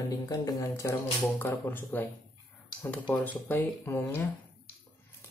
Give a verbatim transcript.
Bandingkan dengan cara membongkar power supply. Untuk power supply umumnya